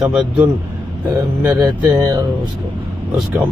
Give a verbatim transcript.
तमद्दुन में रहते हैं और उसको उसका